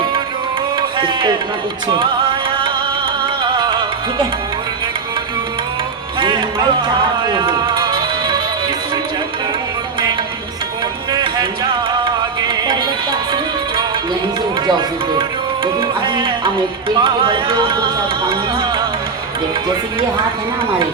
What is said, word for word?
इसको इतना पीछे, ठीक है। ये हमारी चार हो गई। यहीं से उठ जाओ सीधे, लेकिन अभी हम एक पेट के बल पे दो चार पाएंगे ना। देख जैसे ये हाथ है ना हमारे,